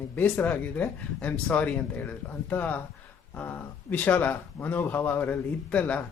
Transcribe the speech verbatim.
ಬೇಸರ ಆಗಿದ್ರೆ I am sorry ಅಂತ ಹೇಳಿದ್ರು. ಅಂತ ವಿಶಾಲ ಮನೋಭಾವ ಅವರಲ್ಲಿ ಇತ್ತಲ್ಲ,